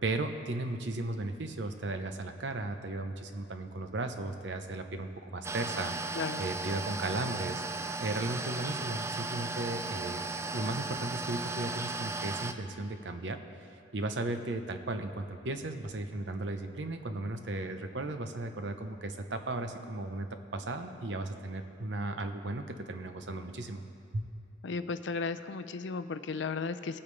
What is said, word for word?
pero tiene muchísimos beneficios, te adelgaza la cara, te ayuda muchísimo también con los brazos, te hace la piel un poco más tersa, Claro. eh, te ayuda con calambres, eh, realmente es buenísimo. Simplemente, eh, lo más importante es que ahorita tú ya tienes como que esa intención de cambiar y vas a ver que tal cual, en cuanto empieces, vas a ir generando la disciplina y cuando menos te recuerdes, vas a recordar como que esta etapa ahora sí como una etapa pasada y ya vas a tener una, algo bueno que te termina gustando muchísimo. Oye, pues te agradezco muchísimo porque la verdad es que sí